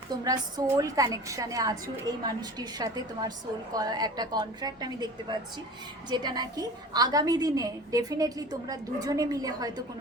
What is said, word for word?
তোমরা সোল কানেকশানে আছো এই মানুষটির সাথে, তোমার সোল একটা কন্ট্রাক্ট আমি দেখতে পাচ্ছি, যেটা নাকি আগামী দিনে ডেফিনেটলি তোমরা দুজনে মিলে হয়তো কোনো